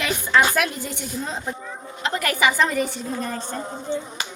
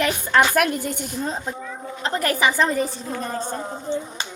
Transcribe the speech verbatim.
Guys അർസാൻ വിജയിച്ചിരിക്കുന്നു. അപ്പൊ അപ്പൊ guys അർസാൻ വിജയിച്ചിരിക്കുന്നു guys.